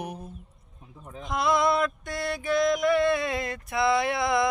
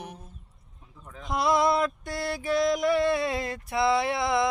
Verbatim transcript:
হাঁটতে গেলে ছায়া